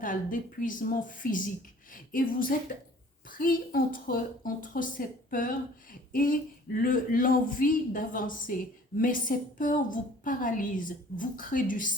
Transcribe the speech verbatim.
d'épuisement physique. Et vous êtes pris entre, entre cette peur et le, l'envie d'avancer. Mais cette peur vous paralyse, vous crée du